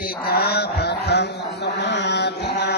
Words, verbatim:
อิทาภะคังสมาธิ